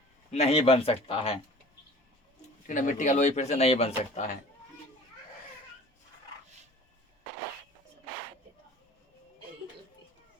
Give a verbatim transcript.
नहीं बन सकता है, मिट्टी का लोई फिर से नहीं बन सकता है।